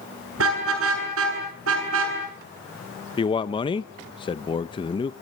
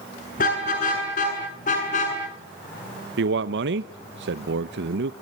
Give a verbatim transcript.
You want money? Said Borg to the nuke.